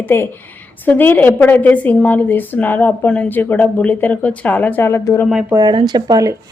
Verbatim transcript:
అయితే సుధీర్ ఎప్పుడైతే సినిమాలు తీస్తున్నారో అప్పటి నుంచి కూడా బుల్లితెరకు చాలా చాలా దూరం అయిపోయాడని చెప్పాలి.